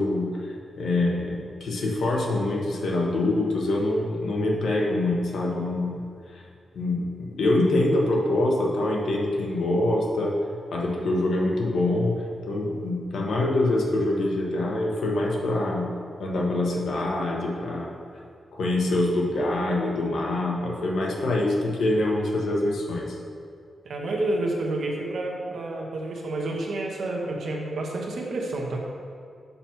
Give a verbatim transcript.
é, que se forçam muito a ser adultos, eu não, não me pego muito, sabe? Não- eu entendo a proposta, tal, eu entendo quem gosta, até porque o jogo é muito bom. Então, na maioria das vezes que eu joguei G T A, foi mais pra andar pela cidade, pra conhecer os lugares do mapa, foi mais pra isso do que realmente fazer as missões. É, a maioria das vezes que eu joguei foi pra, pra fazer missão, mas eu tinha essa, eu tinha bastante essa impressão, tá?